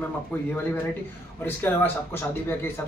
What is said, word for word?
ma'am आपको ये वाली वैरायटी, और इसके अलावा आपको शादी ब्याह के हिसाब